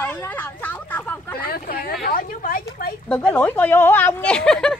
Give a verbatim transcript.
Làm sao tao không có. Đừng có lủi coi vô ổ ong nha.